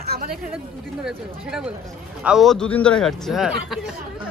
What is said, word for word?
আমাদের এখানে দুদিন ধরে চলছে সেটা বলতে হবে। আর ও দুদিন ধরে খাচ্ছে। হ্যাঁ